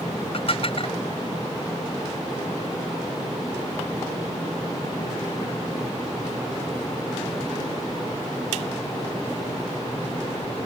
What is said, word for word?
(no speech)